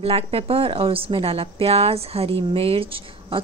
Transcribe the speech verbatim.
black pepper और उसमें डाला प्याज, हरी मिर्च और